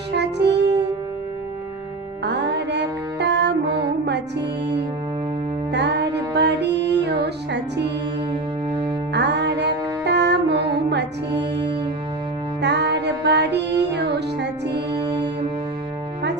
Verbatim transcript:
সাচি আর একটা মৌমাছি, তার বাড়িও সাচি। আর একটা মৌমাছি, তার বাড়িও সাচি।